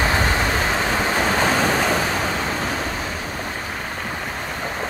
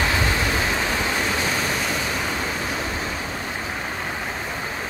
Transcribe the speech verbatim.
(no speech)